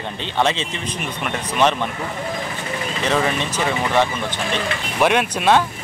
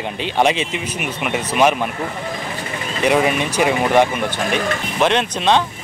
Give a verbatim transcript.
అండి. అలాగే ఎత్తి విషయం చూసుకున్నట్లయితే సుమారు మనకు ఇరవై రెండు నుంచి ఇరవై మూడు దాకా ఉండొచ్చు అండి. బరువు ఎంత చిన్న